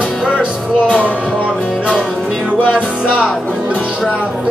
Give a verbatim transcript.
First floor, apartment on the near west side with the traffic.